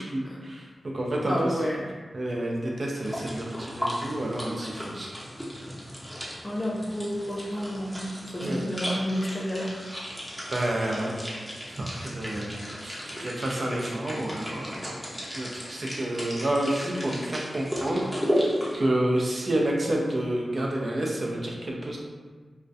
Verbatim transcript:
Donc en fait, un Ah peu, c'est ouais. elle elle déteste les scènes de récital et tout, alors elle siffle aussi. Oh la pauvre, franchement, faut dire Ouais. que vraiment une chaleur. Bah ouais. Après, heu, il y a pas ça avec moi, bon, le truc c'est que là, il faut lui faire comprendre que si elle accepte de garder la laisse, ça veut dire qu'elle peut